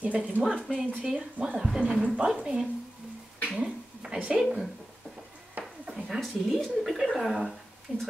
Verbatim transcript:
Eva, det er mormagen til jer. Mor havde haft den her nye boldmage. Ja, har I set den? Jeg kan også sige, Lisen begynder at